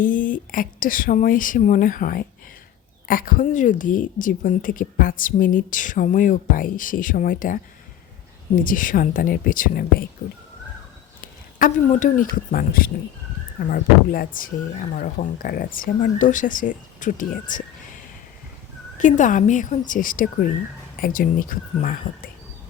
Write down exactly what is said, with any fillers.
এই একটা সময় এসে মনে হয় এখন যদি জীবন থেকে পাঁচ মিনিট সময়ও পাই সেই সময়টা নিজের সন্তানের পেছনে ব্যয় করি। আমি মোটেও নিখুঁত মানুষ নই, আমার ভুল আছে, আমার অহংকার আছে, আমার দোষ আছে, ত্রুটি আছে, কিন্তু আমি এখন চেষ্টা করি একজন নিখুঁত মা হতে।